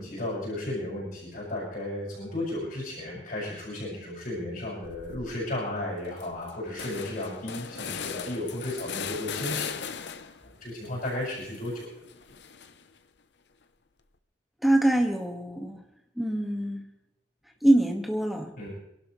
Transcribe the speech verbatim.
提到这个睡眠问题，它大概从多久之前开始出现这种睡眠上的入睡障碍也好啊，或者睡眠质量低，像是一有风吹草动就会惊醒，这个情况大概持续多久？大概有嗯一年多了。嗯。